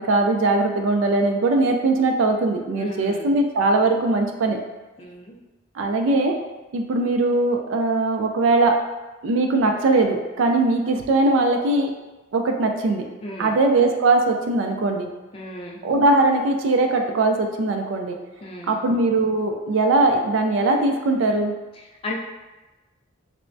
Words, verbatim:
కాదు జాగ్రత్తగా ఉండాలి అనేది కూడా నేర్పించినట్టు అవుతుంది. మీరు హ్మ్. చేస్తుంది చాలా వరకు మంచి పనే. హ్మ్. అలాగే ఇప్పుడు మీరు ఆహ్, ఒకవేళ మీకు నచ్చలేదు. కానీ మీకిష్టమైన వాళ్ళకి ఒకటి నచ్చింది. హ్మ్. అదే వేసుకోవాల్సొచ్చిందనుకోండి. హ్మ్. ఉదాహరణకి చీరే కట్టుకోవాల్సొచ్చిందనుకోండి. హ్మ్. అప్పుడు మీరు ఎలా దాన్ని ఎలా తీసుకుంటారు? అన్